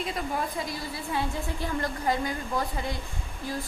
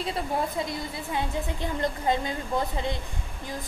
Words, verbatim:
के तो बहुत सारे यूजेस हैं, जैसे कि हम लोग घर में भी बहुत सारे यूज़